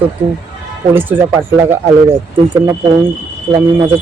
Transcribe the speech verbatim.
तर तू पोलीस तुझ्या पाठलाग आलेले आहेत, तू इकडनं पळून तुला मी मदत